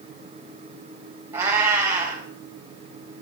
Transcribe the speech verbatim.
(no speech)